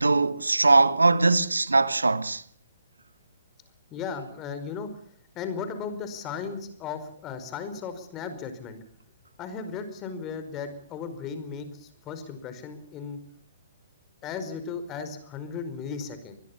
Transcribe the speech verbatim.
though strong or just snapshots. Yeah, uh, you know, and what about the science of uh, science of snap judgment? I have read somewhere that our brain makes first impression in as little as one hundred millisecond.